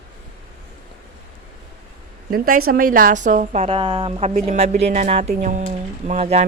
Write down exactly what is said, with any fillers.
Doon tayo sa may laso para makabili, mabili na natin yung mga gamit